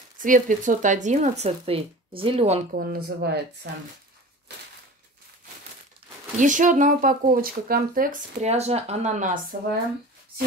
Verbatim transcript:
Цвет пятьсот одиннадцать, зеленка он называется. Еще одна упаковочка Комтекс, пряжа ананасовая.